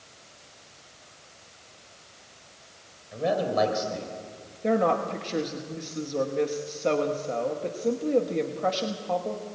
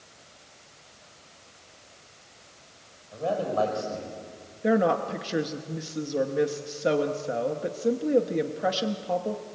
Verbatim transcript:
I rather like Snape. They're not pictures of Missus or Miss So and so, but simply of the impression Pop